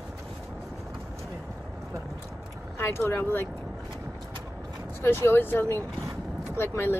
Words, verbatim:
I told her, I was like, because she always tells me, like, my lips.